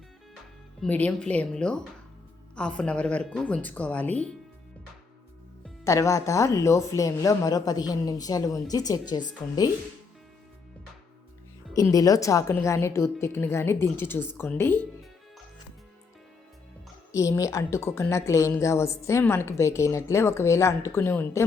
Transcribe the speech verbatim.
Medium ఫ్లేమ్లో half an hour వరకు ఉంచుకోవాలి. తర్వాత లో ఫ్లేమ్లో మరో పదిహేను నిమిషాలు ఉంచి చెక్ చేసుకోండి. ఇందులో చాకుని కానీ టూత్పిక్ని కానీ దించి చూసుకోండి. ఏమీ అంటుకోకుండా క్లీన్గా వస్తే మనకి బేక్ అయినట్లే. ఒకవేళ అంటుకుని ఉంటే